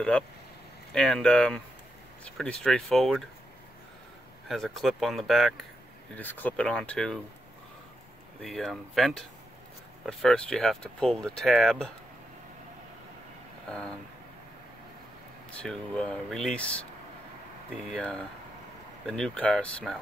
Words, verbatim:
it up, and um, it's pretty straightforward. Has a clip on the back. You just clip it onto the um, vent, but first you have to pull the tab um, to uh, release the uh, the new car smell.